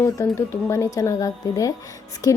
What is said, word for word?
ತಂತು ತುಂಬಾ ಚೆನ್ನಾಗಿ ಆಗ್ತಿದೆ. ಸ್ಕಿನ್